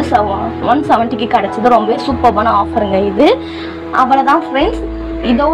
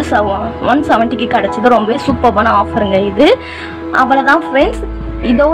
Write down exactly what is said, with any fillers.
One செவன்ட்டிக்கு கிடைச்சது. ரொம்பவே சூப்பரான ஆஃபருங்க இது. அவ்வளவுதான் ஃப்ரெண்ட்ஸ். இதோ